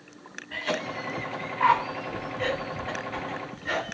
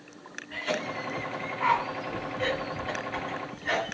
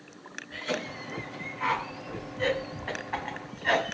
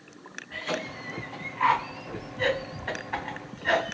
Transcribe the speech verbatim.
(no speech)